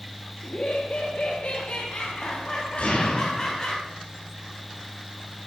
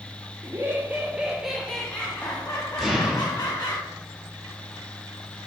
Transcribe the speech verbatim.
(no speech)